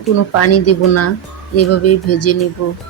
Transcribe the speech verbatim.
কোনো পানি দেব না, এভাবেই ভেজে নেব।